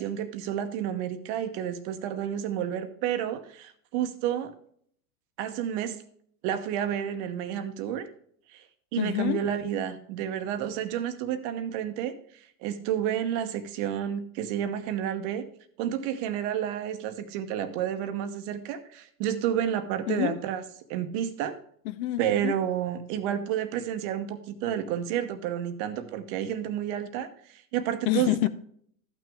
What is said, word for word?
que pisó Latinoamérica y que después tardó años en volver, pero justo hace un mes la fui a ver en el Mayhem Tour y me cambió Ujú. la vida, de verdad. O sea, yo no estuve tan enfrente, estuve en la sección que se llama General B. Pon tú que General A es la sección que la puede ver más de cerca. Yo estuve en la parte de Ujú. atrás, en pista, Ujú, ujú. pero igual pude presenciar un poquito del concierto, pero ni tanto porque hay gente muy alta y aparte todos están